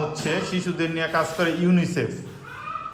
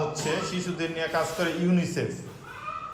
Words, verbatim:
হচ্ছে শিশুদের নিয়ে কাজ করে ইউনিসেফ।